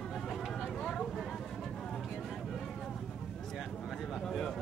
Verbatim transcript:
Siap, makasih Pak.